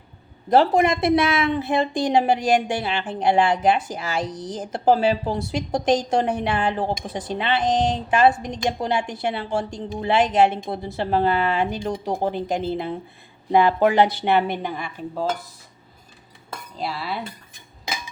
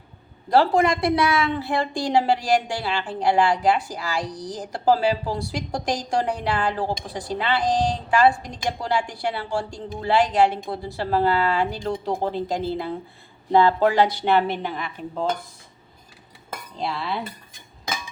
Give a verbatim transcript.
Gawin po natin ng healthy na merienda yung aking alaga, si Ai. Ito po, meron pong sweet potato na hinahalo ko po sa sinaing. Tapos binigyan po natin siya ng konting gulay. Galing po dun sa mga niluto ko rin kaninang na for lunch namin ng aking boss. Ayan.